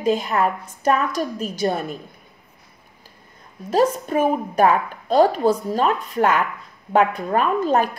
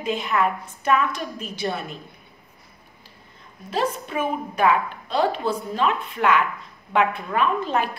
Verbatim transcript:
they had started the journey. This proved that Earth was not flat but round like